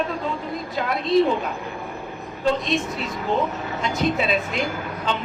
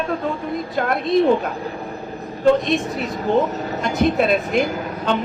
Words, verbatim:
तो दो दूनी चार ही होगा। तो इस चीज को अच्छी तरह से हम